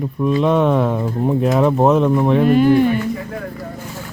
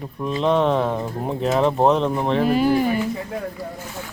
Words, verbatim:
ஃபுல்லாக ரொம்ப கேராக போதில் இருந்த மாதிரியே இருந்துச்சு.